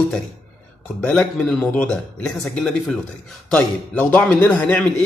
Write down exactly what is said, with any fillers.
اللوتري. خد بالك من الموضوع ده اللي احنا سجلنا بيه في اللوتري. طيب لو ضاع مننا هنعمل ايه؟